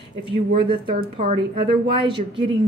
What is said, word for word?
if you were the third party. Otherwise, you're getting